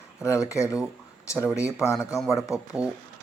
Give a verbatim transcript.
రవికెలు, చలివిడి, పానకం, వడపప్పు,